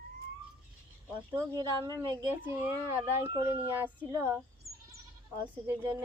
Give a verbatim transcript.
কত গ্রামে গেছি, আদায় করে নিয়ে আসছিল, অসুখের জন্য